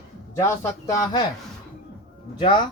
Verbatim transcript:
जा सकता है, जा